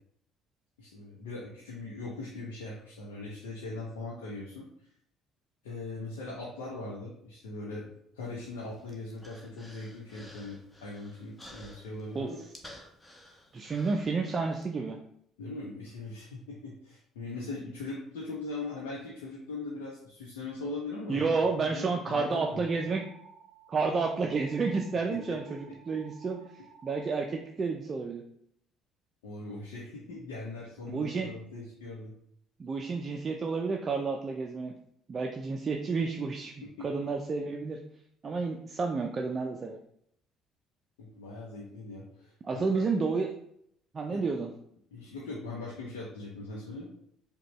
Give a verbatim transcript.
İşte böyle bir küçük bir yokuş gibi bir şey yapmışlar. Böyle işte şeyden falan kayıyorsun. Ee, mesela atlar vardı. İşte böyle kar içinde atla gezmek aslında çok zevkli bir şey. Tabii hayvan için e, şey olabilir. Of. Düşündüm, film sahnesi gibi. Değil mi? Bir şey, bir şey. Mesela çocuklukta çok güzel ama belki çocukluğunda biraz süslemesi olabilir ama Yo, ben şu an karda atla gezmek karda atla gezmek isterdim şu an, çocuklukla ilgisi yok. Belki erkeklikle ilgisi olabilir. o, o şey genler son Bu işin ortaya çıkıyordu. bu işin cinsiyeti olabilir, karla atla gezmenin. Belki cinsiyetçi bir iş bu iş. Kadınlar sevmeyebilir. Ama sanmıyorum, kadınlar da sever. Bayağı zevkliydi ya. Asıl bizim doğu... Ha, ne diyordun? Hiç, yok yok ben başka bir şey atlayacaktım sen söyle.